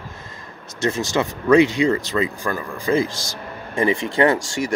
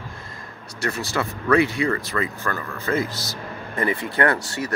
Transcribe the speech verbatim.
different stuff. Right here, it's right in front of our face. And if you can't see that,